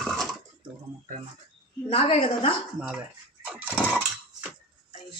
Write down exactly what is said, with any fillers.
नाग आहे का दादा? नाग आहे.